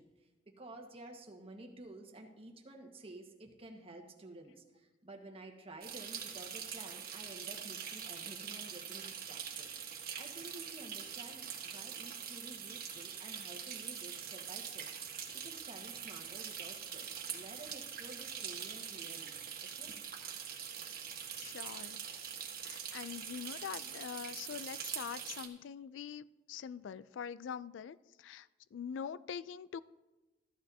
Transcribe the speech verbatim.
because there are so many tools and each one says it can help students. But when I try them without a plan, I end up mixing everything and getting distracted. I think if we understand why each tool is useful and how to use it step by step, we can study smarter without stress. Let us explore this slowly and clearly. Okay? Sure. And you know that, uh, so let's start something we simple. For example, note taking took